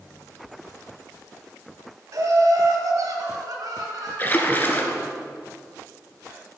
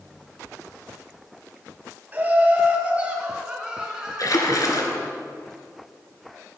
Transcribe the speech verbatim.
(no speech)